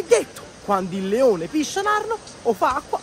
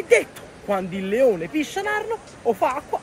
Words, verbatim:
detto, quando il leone piscia in arno o fa acqua